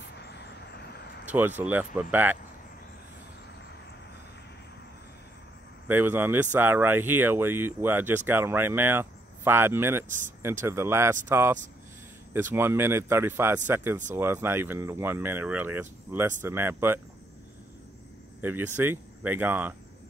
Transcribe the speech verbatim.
towards the left, but back. They was on this side right here where you where I just got them right now. Five minutes into the last toss. It's one minute, thirty-five seconds. Well, it's not even one minute really. It's less than that. But if you see, they gone.